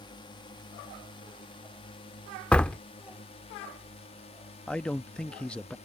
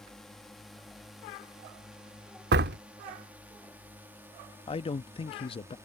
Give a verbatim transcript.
I don't think he's a bad